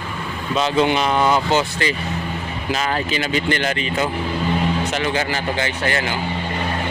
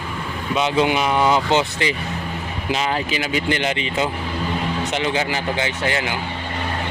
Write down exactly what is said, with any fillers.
bagong uh, poste na ikinabit nila rito sa lugar na to guys. Ayan o.